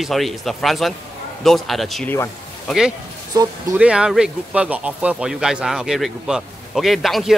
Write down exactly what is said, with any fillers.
Sorry, it's the front one. Those are the chili one. Okay, so today uh, red grouper got offer for you guys. Uh, okay, red grouper. Okay, down here.